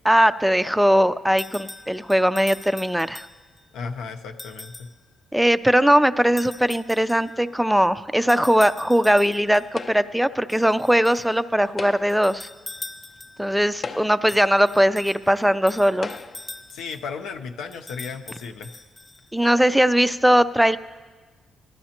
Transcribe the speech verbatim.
Ah, te dejó ahí con el juego a medio terminar. Ajá, exactamente. Eh, pero no, me parece súper interesante como esa juga- jugabilidad cooperativa porque son juegos solo para jugar de dos. Entonces uno pues ya no lo puede seguir pasando solo. Sí, para un ermitaño sería imposible. Y no sé si has visto trailers